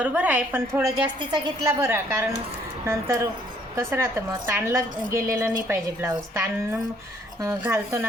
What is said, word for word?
बरोबर आहे, पण थोडं जास्तीचा घेतला बरा, कारण नंतर कसं राहतं मग ताणलं गेलेलं नाही पाहिजे ब्लाऊज. ताणून घालतो ना